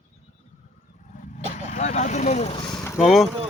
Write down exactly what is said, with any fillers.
মামু